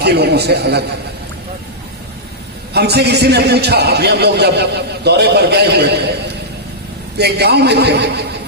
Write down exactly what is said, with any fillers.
के लोगों से अलग है। हमसे किसी ने पूछा, अभी हम लोग जब दौरे पर गए हुए थे, एक गांव में थे,